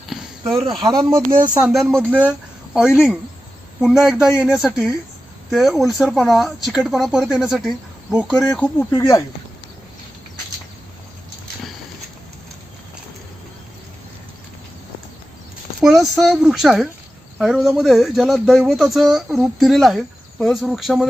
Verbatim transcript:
तर हाडांमधले सांध्यांमधले ऑइलिंग पुन्हा एकदा येण्यासाठी, ते ओलसरपणा चिकटपणा परत येण्यासाठी भोकर हे खूप उपयोगी आहे. पळस वृक्ष आहे आयुर्वेदामध्ये, ज्याला दैवताचं रूप दिलेलं आहे. पळस वृक्षामध्ये